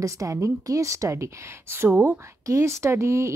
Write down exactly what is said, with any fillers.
understanding case study. So case study